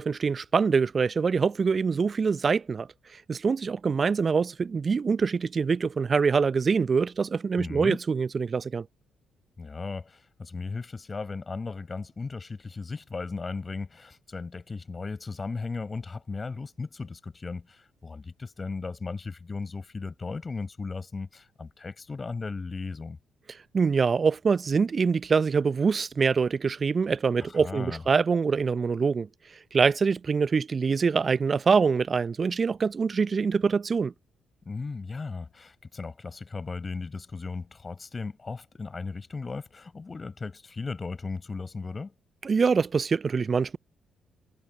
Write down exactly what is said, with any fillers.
entstehen spannende Gespräche, weil die Hauptfigur eben so viele Seiten hat. Es lohnt sich auch gemeinsam herauszufinden, wie unterschiedlich die Entwicklung von Harry Haller gesehen wird. Das öffnet nämlich neue Mhm. Zugänge zu den Klassikern. Ja, also mir hilft es ja, wenn andere ganz unterschiedliche Sichtweisen einbringen. So entdecke ich neue Zusammenhänge und habe mehr Lust mitzudiskutieren. Woran liegt es denn, dass manche Figuren so viele Deutungen zulassen? Am Text oder an der Lesung? Nun ja, oftmals sind eben die Klassiker bewusst mehrdeutig geschrieben, etwa mit offenen Aha. Beschreibungen oder inneren Monologen. Gleichzeitig bringen natürlich die Leser ihre eigenen Erfahrungen mit ein. So entstehen auch ganz unterschiedliche Interpretationen. Hm, ja. Gibt es denn auch Klassiker, bei denen die Diskussion trotzdem oft in eine Richtung läuft, obwohl der Text viele Deutungen zulassen würde? Ja, das passiert natürlich manchmal.